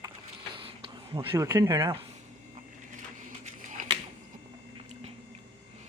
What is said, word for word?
We'll see what's in here now.